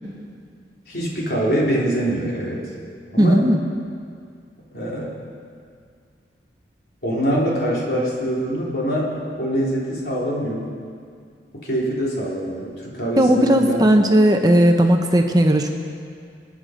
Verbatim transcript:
Hiçbir kahveye benzemiyor, evet. Ama Hımm. eee, onlarla karşılaştırdığımda bana o lezzeti sağlamıyor. O keyfi de sağlamıyor. Türk Ya, o kahvesinden biraz bence, eee, damak zevkine göre çok